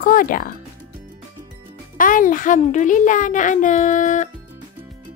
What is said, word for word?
Koda. Alhamdulillah anak-anak.